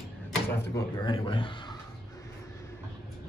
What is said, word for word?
So I have to go up there anyway.